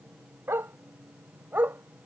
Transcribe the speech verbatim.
(no speech)